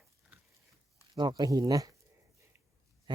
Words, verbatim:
ลอกกระหินนะ